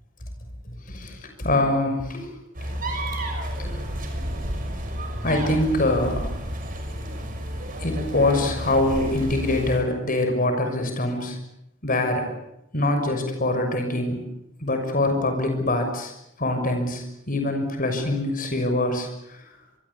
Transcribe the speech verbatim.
Uh, I think uh, it was how integrated their water systems were, not just for drinking but for public baths, fountains, even flushing sewers.